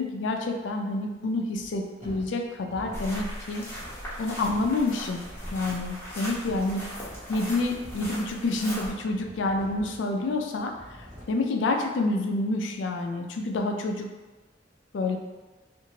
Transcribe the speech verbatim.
ki gerçekten, hani, bunu hissettirecek kadar demek ki onu anlamamışım. Yani, demek ki, yani, yedi yedi buçuk yaşında bir çocuk, yani, bunu söylüyorsa demek ki gerçekten üzülmüş, yani. Çünkü daha çocuk, böyle